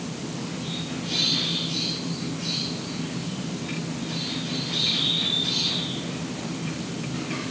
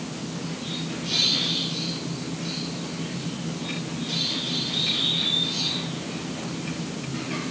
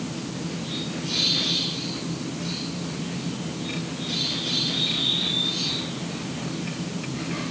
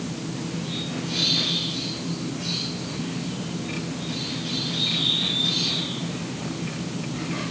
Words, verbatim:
(no speech)